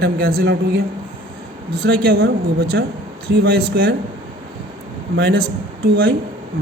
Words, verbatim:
Term cancel out हो गया। दूसरा क्या हुआ, वो बचा three Y square minus two Y